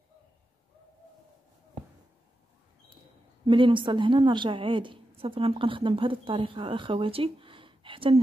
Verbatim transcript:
ملي نوصل لهنا نرجع عادي صافي. غنبقى نخدم بهذه الطريقه اخواتي حتى